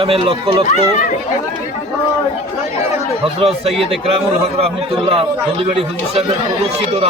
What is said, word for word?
গ্রামের লক্ষ লক্ষ হযরত সৈয়দ ইকরামুল হক রাহমাতুল্লাহ হলদিবাড়ি হুজুর সাহেবের প্রদর্শিত